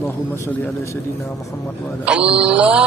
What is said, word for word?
Allahumma sholli ala sayyidina Muhammad wa ala